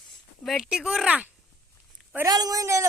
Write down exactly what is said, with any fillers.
വെട്ടിക്കൂറാ ഒരാളും കൂടി